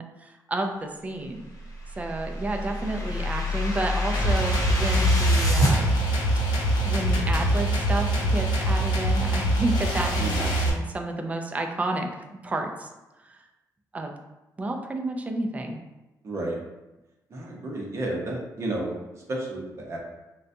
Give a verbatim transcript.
of the scene. So, yeah, definitely acting, but also when the, uh, when the ad-lib stuff gets added in, I think that that ends up being some of the most iconic parts of, well, pretty much anything. Right. No, I agree. Yeah, that you know, especially with the ad